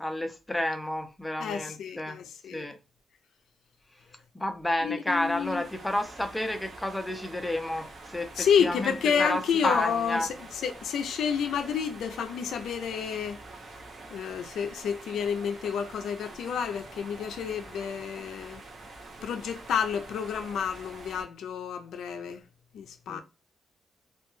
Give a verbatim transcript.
all'estremo, Eh sì, eh veramente. sì. Sì. Va bene, cara, allora ti farò sapere che cosa decideremo, se Sì, che effettivamente perché sarà anch'io, Spagna. se, se- se scegli Madrid, fammi sapere eh, se, se ti viene in mente qualcosa di particolare, perché mi piacerebbe progettarlo e programmarlo un viaggio a breve in Spagna.